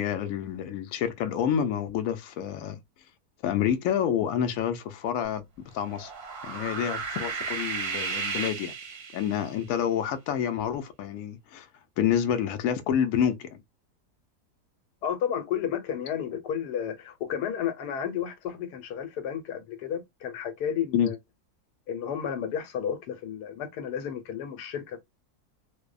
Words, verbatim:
هي ال- الشركة الأم موجودة في في أمريكا، وأنا شغال في الفرع بتاع مصر. يعني هي ليها فروع في كل البلاد يعني. لأن أنت لو حتى هي معروفة يعني بالنسبة اللي هتلاقيها في كل البنوك يعني. اه طبعا كل مكان يعني بكل. وكمان انا انا عندي واحد صاحبي كان شغال في بنك قبل كده، كان حكى لي مم. ان ان هم لما بيحصل عطله في المكنه لازم يكلموا الشركه